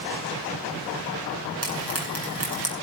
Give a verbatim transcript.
(no speech)